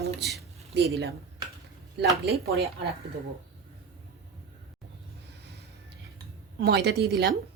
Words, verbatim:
চামচ দিয়ে দিলাম, লাগলেই পরে আর একটু দেবো। ময়দা দিয়ে দিলাম